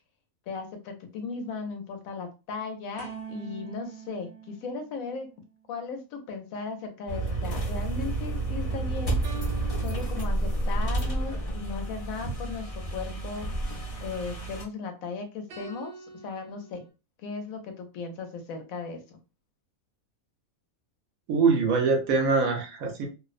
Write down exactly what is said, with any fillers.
de acéptate a ti misma, no importa la talla y no sé, quisiera saber cuál es tu pensar acerca de eso, o sea, ¿realmente sí está bien solo como aceptarnos y no hacer nada por nuestro cuerpo, eh, estemos en la talla que estemos? O sea, no sé, ¿qué es lo que tú piensas acerca de eso? Uy, vaya tema así